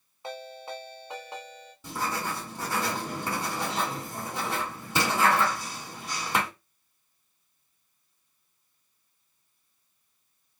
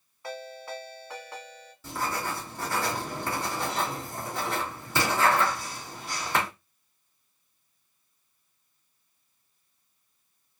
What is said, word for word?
(no speech)